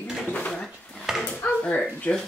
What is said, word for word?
You can do too much. Or just